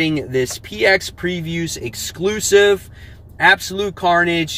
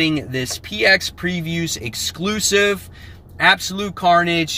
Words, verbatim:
This P X Previews exclusive, Absolute Carnage.